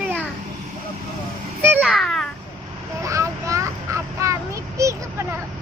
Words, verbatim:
चला आता आता आम्ही तिघ पण